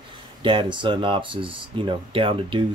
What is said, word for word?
dad and son ops is, you know, down to do